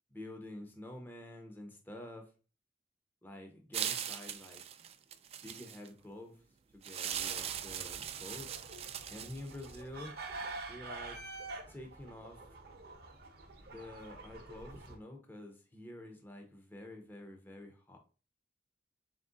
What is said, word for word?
building snowmans and stuff. Like get inside, like big heavy clothes to get rid of the cold. And here in Brazil, we like taking off the our clothes, you know, because here is like very, very, very hot.